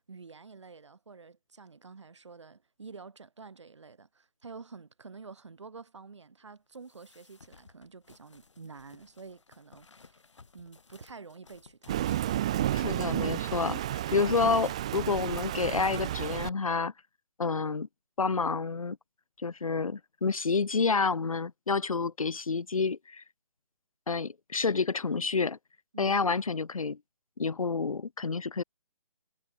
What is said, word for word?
语言一类的，或者像你刚才说的医疗诊断这一类的，它有很可能有很多个方面，它综合学习起来可能就比较难，所以可能嗯不太容易被取代。是的，没错。比如说，如果我们给 A I 一个指令，让它嗯帮忙，就是什么洗衣机啊，我们要求给洗衣机嗯、呃设置一个程序，A I 完全就可以，以后肯定是可以。